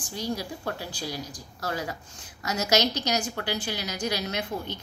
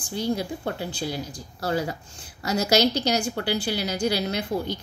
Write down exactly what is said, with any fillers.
விங்கிறது potential energy. அவ்வளோதான். அந்த kinetic energy potential energy ரெண்டுமே ஃபோ